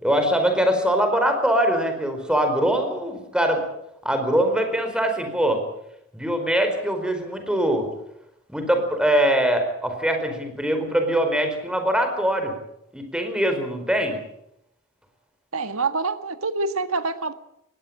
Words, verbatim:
Eu achava que era só laboratório, né? Que eu sou agrônomo, o cara agrônomo vai pensar assim, pô, biomédico, eu vejo muito, muita é, oferta de emprego para biomédico em laboratório. E tem mesmo, não tem? Tem, laboratório. Tudo isso aí trabalha com